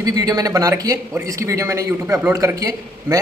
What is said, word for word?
भी वीडियो मैंने बना रखी है और इसकी वीडियो मैंने यूट्यूब पे अपलोड कर रखी है। मैं